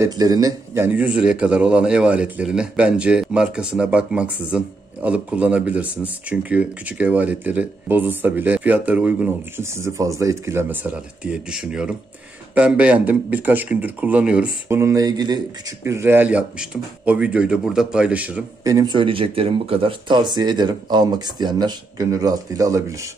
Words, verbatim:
aletlerini, yani yüz liraya kadar olan ev aletlerini bence markasına bakmaksızın alıp kullanabilirsiniz. Çünkü küçük ev aletleri bozulsa bile fiyatları uygun olduğu için sizi fazla etkilemez herhalde diye düşünüyorum. Ben beğendim. Birkaç gündür kullanıyoruz. Bununla ilgili küçük bir reel yapmıştım. O videoyu da burada paylaşırım. Benim söyleyeceklerim bu kadar. Tavsiye ederim. Almak isteyenler gönül rahatlığıyla alabilir.